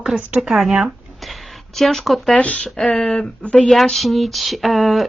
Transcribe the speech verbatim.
okres czekania. Ciężko też wyjaśnić